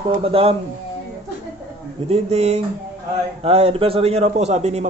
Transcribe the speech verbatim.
po, madam. Good evening. Hi. Hi, anniversary niyo na po, sabi ni Ma'am.